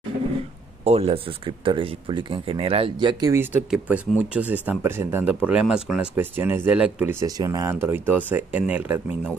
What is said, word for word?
Hola suscriptores y público en general, ya que he visto que pues muchos están presentando problemas con las cuestiones de la actualización a Android doce en el Redmi Note